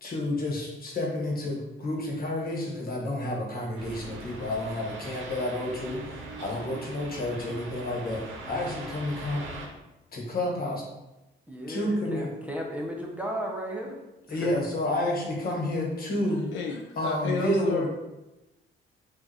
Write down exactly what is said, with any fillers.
to just stepping into groups and congregations, because I don't have a congregation of people. I don't have a camp that I go to. I don't go to no church or anything like that. I actually come to, come to Clubhouse. Yeah, to camp, camp Image of God right here. Yeah, so I actually come here to hey, um, build,